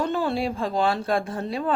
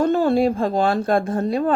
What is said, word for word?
उन्होंने भगवान का धन्यवाद